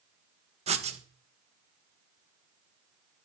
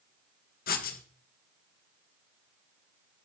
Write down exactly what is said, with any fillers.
(no speech)